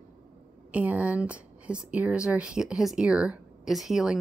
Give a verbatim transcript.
and his ears are he his ear is healing.